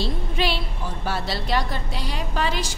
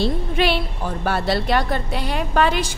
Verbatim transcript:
rain और बादल क्या करते हैं, बारिश